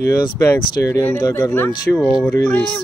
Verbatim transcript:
US bank stadium దగ్గర నుంచి over view